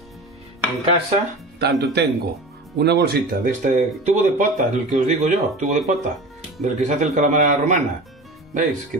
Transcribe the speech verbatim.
En casa, tanto tengo una bolsita de este tubo de pota, del que os digo yo, tubo de pota, del que se hace el calamar a la romana. ¿Veis? Que